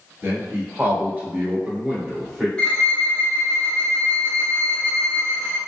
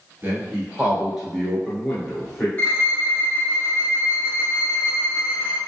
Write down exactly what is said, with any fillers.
Then he hobbled to the open window, figuring